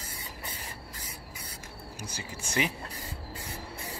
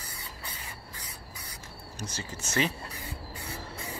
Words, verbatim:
as you can see.